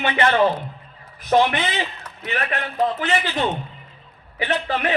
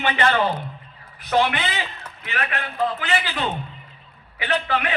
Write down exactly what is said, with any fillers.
મંજારો સ્વામી વિવેકાનંદ બાપુએ કીધું એટલે તમે